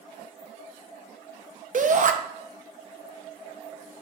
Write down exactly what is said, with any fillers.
(no speech)